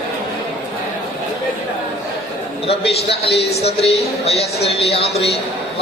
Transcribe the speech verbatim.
Rabbi shrah li sadri wa yassir li amri